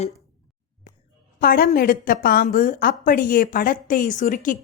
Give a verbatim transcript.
படம் எடுத்த பாம்பு அப்படியே படத்தை சுருக்கி